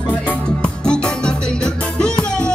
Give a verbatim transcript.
(no speech)